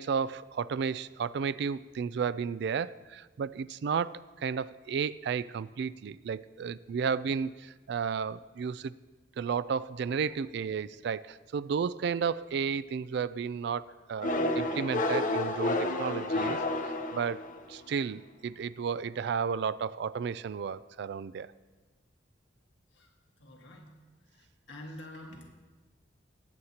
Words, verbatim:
of automation automotive things who have been there, but it's not kind of AI completely. Like uh, we have been uh, used a lot of generative AIs, right? So those kind of AI things who have been not uh, implemented in drone technologies, but still it it wa- it have a lot of automation works around there. All right. And um,